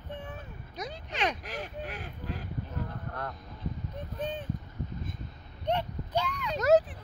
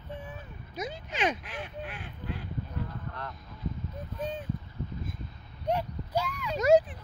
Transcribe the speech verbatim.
Ganito.